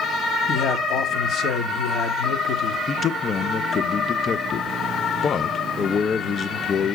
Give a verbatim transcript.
He had often said he had no pity. He took none that could be detected, but, aware of his employer's